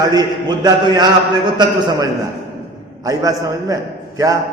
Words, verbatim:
खाली मुद्दा तो यहाँ अपने को तत्व समझना। आई बात समझ में क्या?